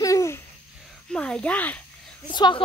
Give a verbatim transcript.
My God. Let's walk